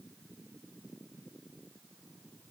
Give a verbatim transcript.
(no speech)